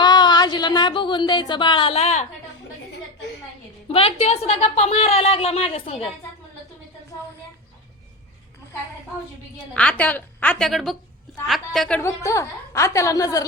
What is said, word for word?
आजीला नाही बघून द्यायचं बाळाला. बघ तो सुद्धा गप्पा मारायला लागला माझ्या संग. आत्या आत्याकडे बघ आत्याकडे बघतो आत्याला नजर